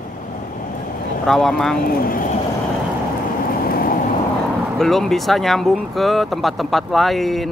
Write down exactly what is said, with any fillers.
Rawamangun. Belum bisa nyambung ke tempat-tempat lain.